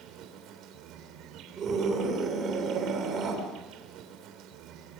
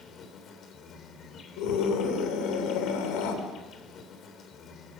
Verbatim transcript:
(no speech)